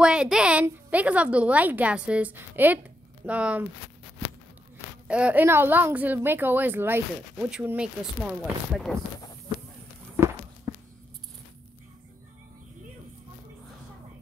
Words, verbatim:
But then, because of the light gases, it um uh, in our lungs it'll make our voice lighter, which would make a small voice like this.